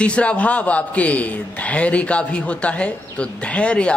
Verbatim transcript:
तीसरा भाव आपके धैर्य का भी होता है। तो धैर्य